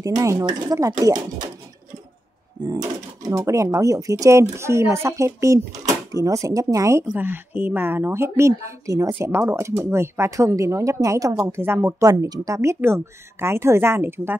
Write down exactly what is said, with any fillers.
Thế này nó sẽ rất là tiện. Đấy, nó có đèn báo hiệu phía trên, khi mà sắp hết pin thì nó sẽ nhấp nháy, và khi mà nó hết pin thì nó sẽ báo đỏ cho mọi người. Và thường thì nó nhấp nháy trong vòng thời gian một tuần để chúng ta biết được cái thời gian để chúng ta